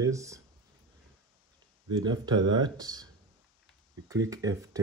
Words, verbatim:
Then after that, we click F ten.